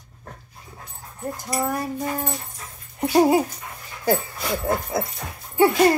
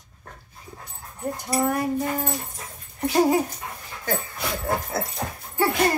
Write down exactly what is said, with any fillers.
Is it time, Nels?